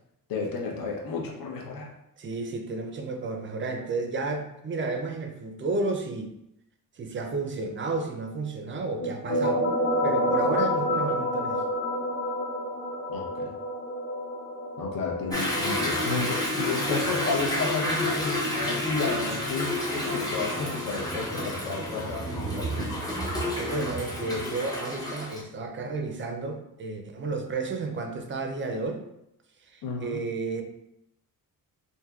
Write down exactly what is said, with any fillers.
Debe tener todavía mucho por mejorar. Sí, sí, tiene mucho por mejorar. Entonces ya miraremos en el futuro si, si, se ha funcionado, si no ha funcionado o qué ha pasado. Pero por ahora no, no me meto en eso. Ok. No, claro, tiene sentido. Y después fortalezca más de y además que, que puedas computar el resto de las cosas. Bueno, eh, yo ahorita estaba acá revisando, eh, digamos, los precios en cuanto está a día de hoy. Uh -huh. eh,